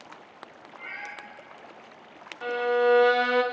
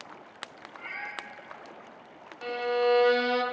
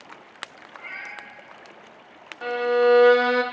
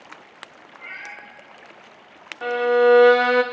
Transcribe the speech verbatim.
(no speech)